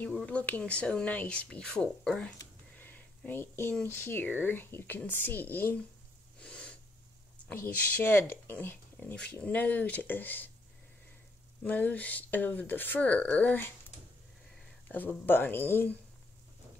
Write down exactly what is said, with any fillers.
You were looking so nice before. Right in here, you can see he's shedding. And if you notice, most of the fur of a bunny